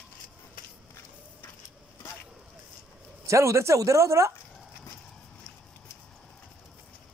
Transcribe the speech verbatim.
चल उधर से उधर रहो थोड़ा।